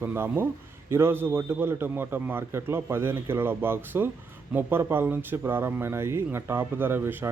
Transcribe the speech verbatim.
ఉందాము. ఈరోజు ఒడ్డుపల్లి టమోటా మార్కెట్లో పదిహేను కిలోల బాక్సు ముప్పై రూపాయల నుంచి ప్రారంభమైనాయి. ఇంకా టాప్ ధర విషయాన్ని